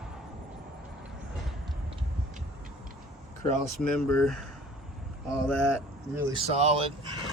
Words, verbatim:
cross member, all that really solid.